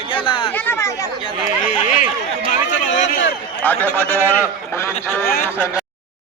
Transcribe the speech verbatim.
आता माझ्या मुलींचे